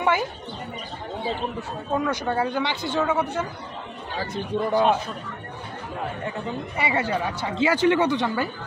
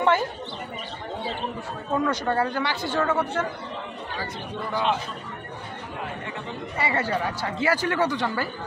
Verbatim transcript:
ভাই পনেরোশো টাকা। আচ্ছা ম্যাক্সি জোড়াটা কত চান? এক হাজার। আচ্ছা গিয়া চুলি কত চান ভাই?